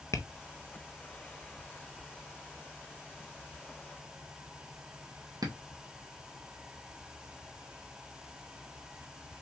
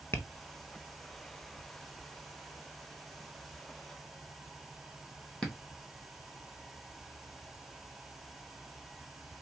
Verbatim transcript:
(no speech)